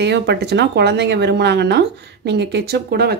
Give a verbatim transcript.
தேவைப்பட்டுச்சுன்னா குழந்தைங்க விரும்புனாங்கன்னா நீங்கள் கெச்சப் கூட